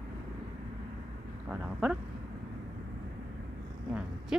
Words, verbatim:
Còn đó đó. Nhàng chứ.